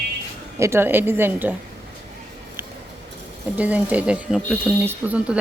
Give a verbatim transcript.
এটা এই ডিজাইনটা এই ডিজাইনটাই দেখেন উপরে নিচ পর্যন্ত।